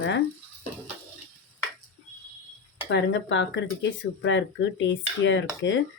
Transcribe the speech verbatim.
பாருங்கள், பார்க்குறதுக்கே சூப்பராக இருக்குது, டேஸ்டியாக இருக்குது.